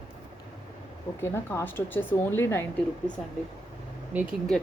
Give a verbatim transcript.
ఓకేనా. కాస్ట్ వచ్చేసి only ninety rupees అండి. మీకు ఇంకె